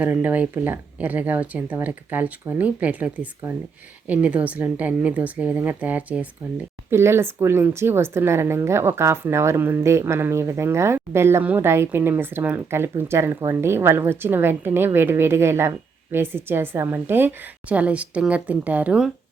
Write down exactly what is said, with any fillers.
రెండు వైపులా ఎర్రగా వచ్చేంత వరకు కాల్చుకొని ప్లేట్లో తీసుకోండి. ఎన్ని దోశలు ఉంటే అన్ని దోశలు ఈ విధంగా తయారు చేసుకోండి. పిల్లల స్కూల్ నుంచి వస్తున్నారనగా ఒక హాఫ్ అన్ అవర్ ముందే మనం ఈ విధంగా బెల్లము రాగి పిండి మిశ్రమం కలిపి ఉంచారనుకోండి, వాళ్ళు వచ్చిన వెంటనే వేడి వేడిగా ఇలా వేసి ఇచ్చేసామంటే చాలా ఇష్టంగా తింటారు.